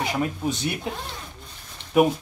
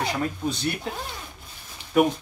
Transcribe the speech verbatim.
fechamento para o zíper. Então